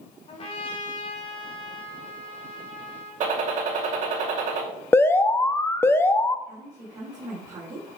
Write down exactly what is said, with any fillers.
Haven't you come to my party?